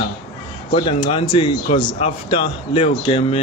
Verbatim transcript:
Kwa tanganzi cause after leo game